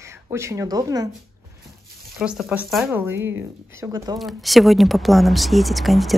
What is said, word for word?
Очень удобно. Просто поставил, и все готово. Сегодня по планам съездить в кондитерскую